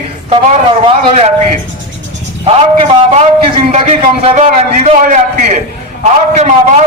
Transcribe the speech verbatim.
तबाह बर्बाद हो जाती है। आपके माँ बाप की जिंदगी गमज़दा रंजीदा हो जाती है। आपके माँ बाप